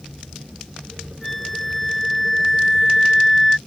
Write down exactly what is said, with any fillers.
(no speech)